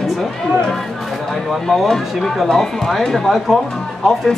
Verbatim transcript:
Eine Ein-Mann-Mauer, die Chemiker laufen ein, der Ball kommt auf den